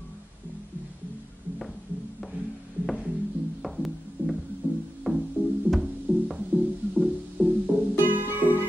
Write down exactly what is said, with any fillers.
(no speech)